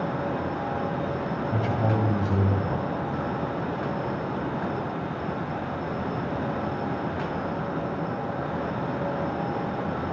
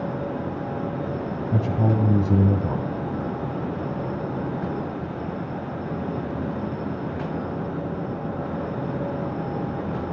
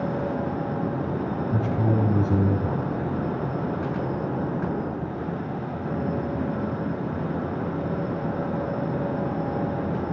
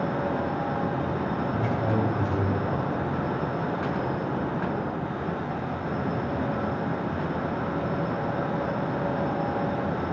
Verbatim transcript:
Which one is it?